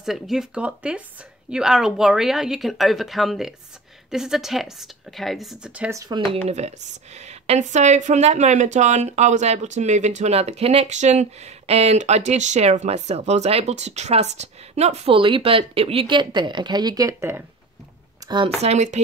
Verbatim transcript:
that you've got this. You are a warrior. You can overcome this. This is a test, okay? This is a test from the universe. And so from that moment on, I was able to move into another connection, and I did share of myself. I was able to trust, not fully, but it, you get there, okay? You get there. Um, same with people.